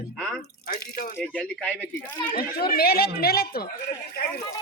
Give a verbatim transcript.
ಜಲ್ದಿ ಕಾಯ್ಬೇಕೀಗ. ಮೇಲೆ ಮೇಲೆತ್ತು